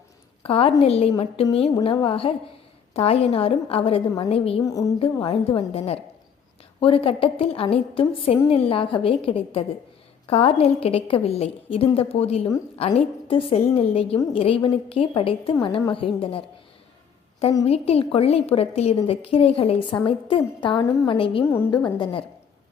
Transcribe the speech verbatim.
Car நெல்லை மட்டுமே உணவாக தாயனாரும் அவரது மனைவியும் உண்டு வாழ்ந்து வந்தனர். ஒரு கட்டத்தில் அனைத்தும் செந்நெல்லாகவே கிடைத்தது. கார் நெல் கிடைக்கவில்லை. இருந்த போதிலும் அனைத்து செல் நெல்லையும் இறைவனுக்கே படைத்து மனமகிழ்ந்தனர். தன் வீட்டில் கொல்லைப்புறத்தில் இருந்த கீரைகளை சமைத்து தானும் மனைவியும் உண்டு வந்தனர்.